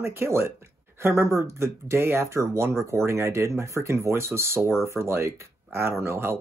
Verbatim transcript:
want to kill it. I remember the day after one recording I did, my freaking voice was sore for like, I don't know how